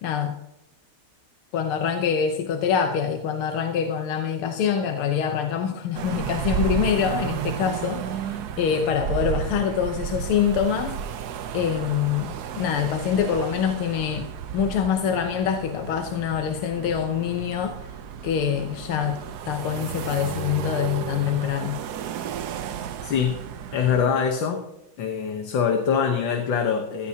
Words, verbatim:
nada, cuando arranque psicoterapia y cuando arranque con la medicación, que en realidad arrancamos con la medicación primero, en este caso, eh, para poder bajar todos esos síntomas, eh, nada, el paciente por lo menos tiene muchas más herramientas que capaz un adolescente o un niño que ya está con ese padecimiento desde tan temprano. Sí, es verdad eso, eh, sobre todo a nivel, claro, eh,